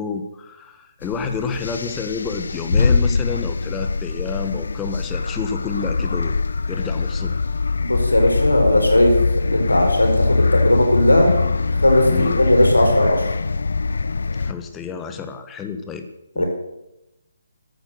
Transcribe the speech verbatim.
الواحد يروح هناك مثلا يقعد يومين مثلا او ثلاثة ايام او كم عشان يشوفها كلها كده ويرجع مبسوط. بص يا باشا انا شايف ان انت عشان تاخد التجربه كلها خمس ايام مش عشرة. خمسة ايام عشرة حلو. طيب